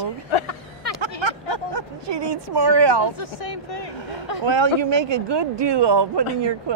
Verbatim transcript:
She needs more help. It's the same thing. Well, you make a good duo putting your quilt